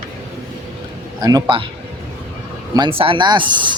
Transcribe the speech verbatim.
Ano pa? Mansanas.